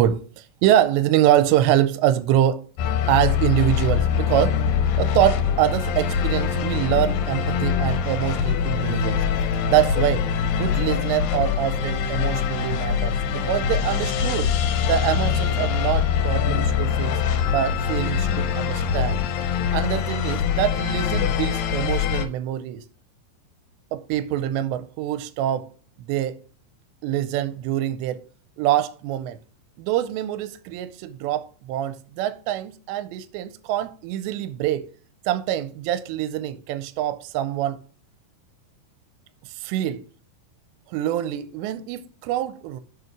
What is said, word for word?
Yeah, listening also helps us grow as individuals because a thought others experience we learn empathy and emotional intelligence. That's why good listeners are often emotionally matters because they understood the emotions are not problems to face but feelings to understand. Another thing is that listen builds emotional memories. Uh, people remember who stopped they listened during their last moment. Those memories creates drop bonds that times and distance can't easily break. Sometimes just listening can stop someone feel lonely when if crowd